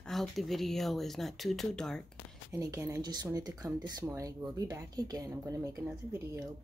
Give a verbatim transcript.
I hope the video is not too, too dark. And again, I just wanted to come this morning. We'll be back again. I'm going to make another video.